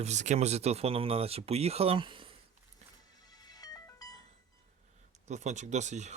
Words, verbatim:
З якимось телефоном вона наче поїхала. Телефончик досить